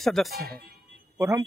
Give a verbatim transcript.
सदस्य हैं और हम